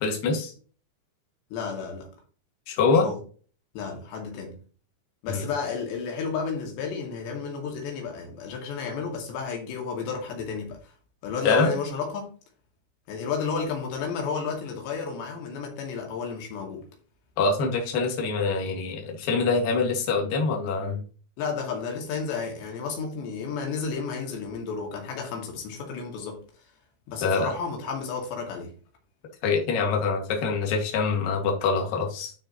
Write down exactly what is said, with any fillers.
ويل سميث؟ لا لا لا مش مش هو؟ هو. لا لا حد تاني. بس مم. بقى ال- اللي حلو بقى بالنسبه لي ان هيتعمل منه جزء تاني بقى، يعني بقى جاك شان هيعمله، بس بقى هيجي وهو بيدرب حد تاني بقى. فالواد الاولاني فعلا؟ ملوش علاقه، يعني الواد اللي هو اللي كان متنمر هو الوقت اللي اتغير ومعاهم، انما التاني لا هو اللي مش موجود. هو اصلا جاك شان لسه بيعمل يعني الفيلم ده هيتعمل لسه قدام ولا؟ لا ده خل... ده لسه هينزل، يعني بس ممكن يا اما نزل يا اما هينزل اليومين دول، هو كان حاجه خمسه بس مش فاكر اليوم بالظبط. بس ده بصراحه متحمس قوي اتفرج عليه. اتفاجئتني عامة، انا فاكر ان جاك شان بطلها خلاص.